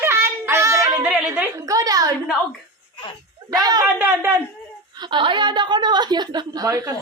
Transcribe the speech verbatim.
Ay, dali, dali, dali, dali. Go down. Naog. Down, down, down, down. Ayan ako na, ayan ako.